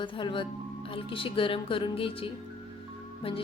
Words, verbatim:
हलवत हलकीशी गरम करून घ्यायची, म्हणजे